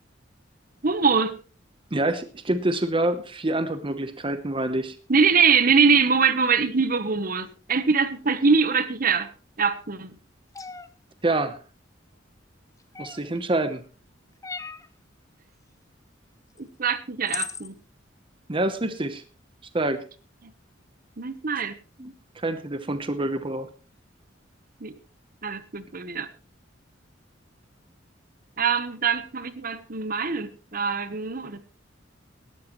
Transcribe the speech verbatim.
Hummus. Ja, ich, ich gebe dir sogar vier Antwortmöglichkeiten, weil ich. Nee, nee, nee, nee, nee, nee, Moment, Moment, ich liebe Hummus. Entweder ist es Tahini oder Kichererbsen. Ja, musste ich entscheiden. Ich sag Kichererbsen. Ja, ist richtig. Stark. Nice, nice. Kein Telefonjoker gebraucht. Nee, alles gut bei mir. Ähm, dann komme ich mal zu meinen Fragen. Oder